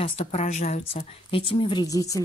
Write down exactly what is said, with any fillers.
часто поражаются этими вредителями.